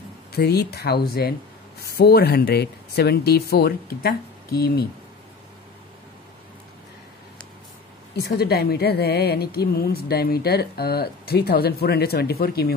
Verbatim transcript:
Three thousand four hundred seventy four कितना किमी। इसका जो डायमीटर है यानी कि moon diameter three thousand four hundred seventy four किमी